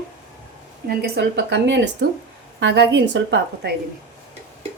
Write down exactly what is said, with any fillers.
ನನಗೆ ಸ್ವಲ್ಪ ಕಮ್ಮಿ ಅನ್ನಿಸ್ತು, ಹಾಗಾಗಿ ಇನ್ನು ಸ್ವಲ್ಪ ಹಾಕೋತಾ ಇದ್ದೀನಿ.